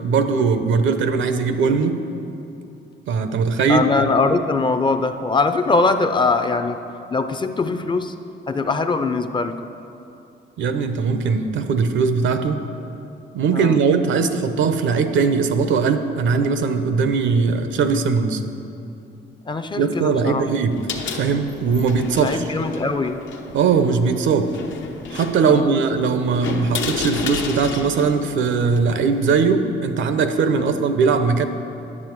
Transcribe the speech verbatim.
برضو جوارديولا تقريبا عايز يجيب اولمو، فانت انا متخيل. انا قريت الموضوع ده، وعلى فكره والله هتبقى يعني لو كسبتوا فيه فلوس هتبقى حلوه بالنسبه لكم. يا ابني انت ممكن تاخد الفلوس بتاعته، ممكن لو انت عايز تحطها في لعيب تاني اصاباته اقل. انا عندي مثلا قدامي تشافي سيمونز، انا شايف كده يسطا لعيب بصراحه. رهيب، فاهم، وما بيتصابش. لعيب جامد قوي. اه مش بيتصاب. حتى لو ما اه. لو ما ما حطيتش الفلوس بتاعته مثلا في لعيب زيه، انت عندك فيرمين اصلا بيلعب مكان